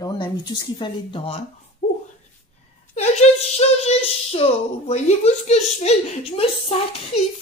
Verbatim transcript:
Là, on a mis tout ce qu'il fallait dedans, hein. Ouh. Là, j'ai chaud, j'ai chaud. Voyez-vous ce que je fais? Je me sacrifie.